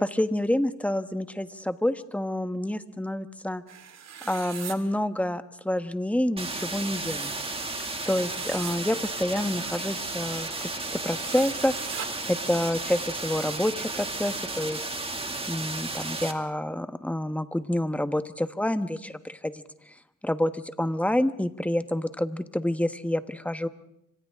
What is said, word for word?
последнее время стала замечать за собой, что мне становится, а, намного сложнее ничего не делать. То есть, а, я постоянно нахожусь, а, в каких-то процессах. Это чаще всего рабочие процессы, то есть, м, там я, а, могу днем работать оффлайн, вечером приходить работать онлайн, и при этом вот как будто бы если я прихожу